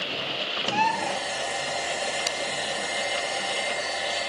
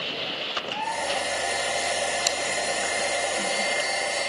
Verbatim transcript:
(no speech)